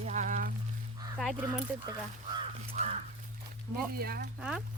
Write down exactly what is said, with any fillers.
काहीतरी म्हणतात का हा